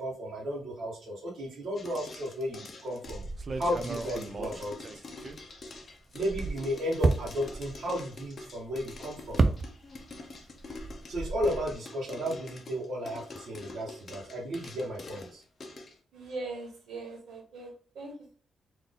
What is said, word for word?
come from, I don't do house chores. Okay, if you don't do house chores where you come from, how do you then go about it? Maybe we may end up adopting how you do it from where you come from. So it's all about discussion. That's basically all I have to say in regards to that. I believe you get my point. Yes, yes, I get. Thank you